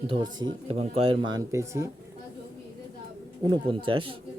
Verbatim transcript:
ধরছি এবং কয়ের মান পেয়েছি ঊনপঞ্চাশ।